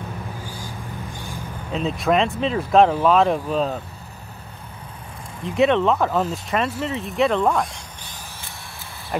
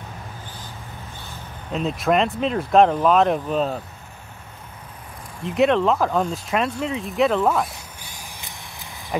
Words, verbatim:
And the transmitter's got a lot of, uh, you get a lot on this transmitter, you get a lot. I